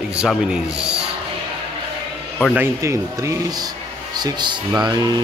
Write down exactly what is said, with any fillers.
examinees. Or nineteen. three, six, nine...